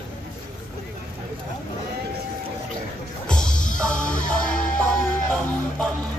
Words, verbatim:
(no speech)